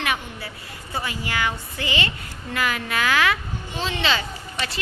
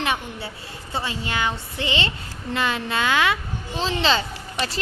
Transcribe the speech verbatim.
નાના ઉંદર, તો અહીંયા આવશે નાના ઉંદર. પછી